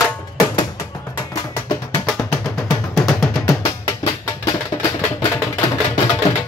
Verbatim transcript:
(no speech)